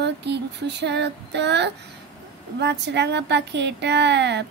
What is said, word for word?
Kingfisher তো মাছরাঙা পাখি, এটা